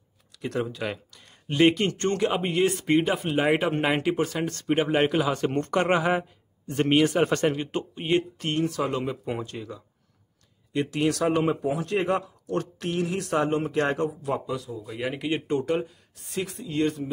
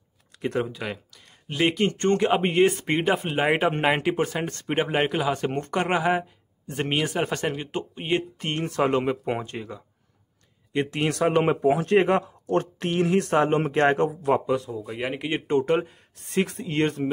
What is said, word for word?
की तरफ जाए। लेकिन चूंकि अब ये स्पीड ऑफ लाइट अब नब्बे परसेंट स्पीड ऑफ लाइट के लिहाज से मूव कर रहा है ज़मीन से अल्फा सेवन की, तो ये तीन सालों में पहुंचेगा, ये तीन सालों में पहुंचेगा और तीन ही सालों में क्या आएगा, वापस होगा। यानी कि ये टोटल सिक्स ईयर्स में